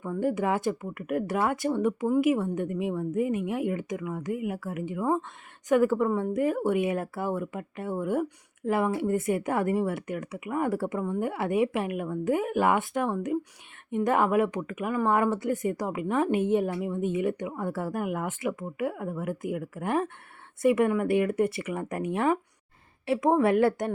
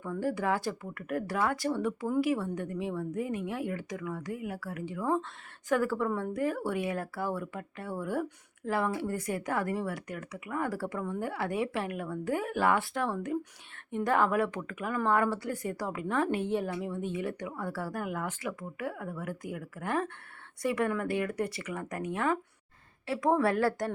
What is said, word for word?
வந்து திராட்சை போட்டுட்டு திராட்சை வந்து பொங்கி வந்ததுமே வந்து நீங்கள் எடுத்துடணும், அது இல்லை கரிஞ்சிடும். ஸோ அதுக்கப்புறம் வந்து ஒரு ஏலக்காய், ஒரு பட்டை, ஒரு லவங்கம் இது சேர்த்து அதுவுமே வறுத்து எடுத்துக்கலாம். அதுக்கப்புறம் வந்து அதே பேனில் வந்து லாஸ்ட்டாக வந்து இந்த அவலை போட்டுக்கலாம். நம்ம ஆரம்பத்தில் சேர்த்தோம் அப்படின்னா நெய் எல்லாமே வந்து இழுத்துரும், அதுக்காக தான் நான் லாஸ்ட்டில் போட்டு அதை வறுத்து எடுக்கிறேன். ஸோ இப்போ நம்ம இதை எடுத்து வச்சுக்கலாம் தனியாக. இப்போது வெல்லத்தை